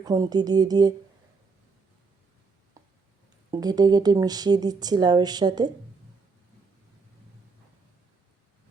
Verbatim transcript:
খুন্তি দিয়ে দিয়ে ঘেটে ঘেটে মিশিয়ে দিচ্ছি লাউয়ের সাথে।